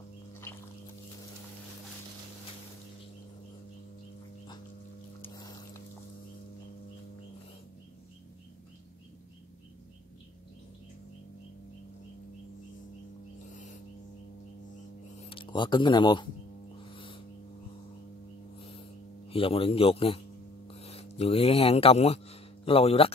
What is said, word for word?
Quá cứng cái này mô. Hy vọng là đừng vuột nha. Nhiều cái hang công á, nó lôi vô đất.